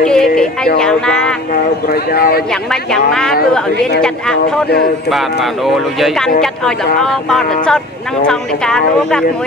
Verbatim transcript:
kia cái anh dạng na dạng ma dạng ma vừa ở bên chặt ạ thôn bà bà đồ luôn dây căn chặt ở lòng o bò được sốt năng xong để cá lúa các